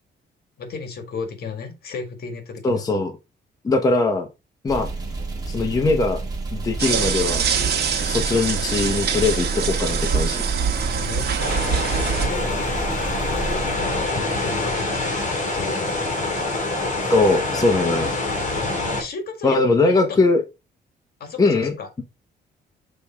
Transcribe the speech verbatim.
まあ、手に職業的なね、セーフティーネット的な。そうそう。だから、まあ、その夢ができるまでは、そっちの道にとりあえず行っとこうかなって感じ。そう、そうなのよ。就活はまあでも大やっぱ、学、あ、そっかそっかそっうん、か。